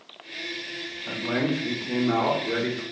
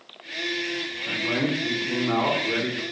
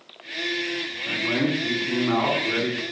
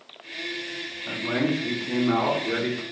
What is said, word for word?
And when he came out ready to